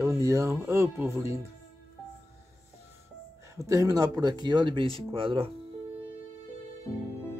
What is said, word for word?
É união. Ô, povo lindo. Vou terminar por aqui. Olha bem esse quadro, ó.